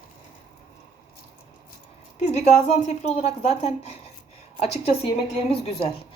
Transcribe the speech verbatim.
Biz bir Gaziantep'li olarak zaten açıkçası yemeklerimiz güzel.